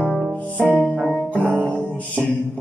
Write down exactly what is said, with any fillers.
(no speech)